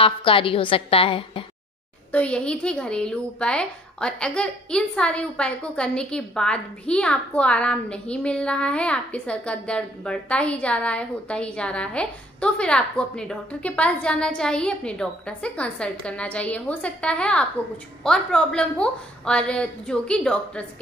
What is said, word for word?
लाभकारी हो सकता है। तो यही थे घरेलू उपाय। और अगर इन सारे उपाय को करने के बाद भी आपको आराम नहीं मिल रहा है, आपके सर का दर्द बढ़ता ही जा रहा है, होता ही जा रहा है, तो फिर आपको अपने डॉक्टर के पास जाना चाहिए, अपने डॉक्टर से कंसल्ट करना चाहिए। हो सकता है आपको कुछ और प्रॉब्लम हो और जो कि डॉक्टर्स